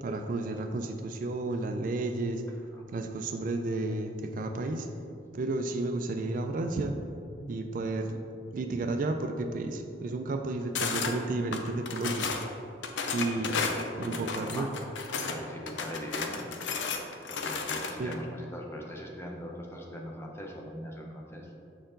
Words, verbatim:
para conocer la constitución, las leyes, las costumbres de, de cada país, pero sí me gustaría ir a Francia y poder litigar allá, porque pues, es un campo diferente, totalmente diferente de Colombia y un poco más. Estás, estás estudiando, tú estás estudiando francés o dominas el francés.